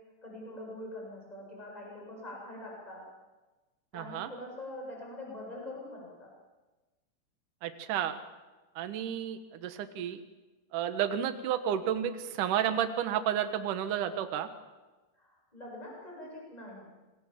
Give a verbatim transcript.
कधी तेवढं गूळ कमी असतं किंवा काही लोकं साखर टाकतात हां, आणि हां. थोडंसं त्याच्यामध्ये बदल करून बनवतात. अच्छा आणि जसं की अ, लग्न किंवा कौटुंबिक समारंभात पण हा पदार्थ बनवला जातो का? लग्नात कदाचित नाही.